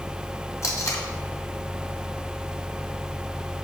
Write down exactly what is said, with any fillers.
(no speech)